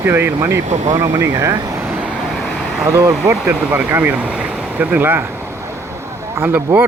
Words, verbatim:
வெயில் மணி இப்போ பதினொன்று மணிங்க. அது ஒரு போட் எடுத்து பாருங்க, காமிக்கிறேன், தெரிஞ்சுங்களா? அந்த போட்